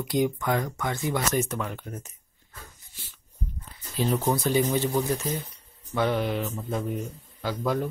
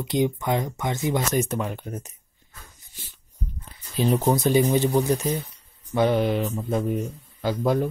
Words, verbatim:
कि फार, फारसी भाषा इस्तेमाल करते थे। इन लोग कौन सा लैंग्वेज बोलते थे मतलब अकबर लोग?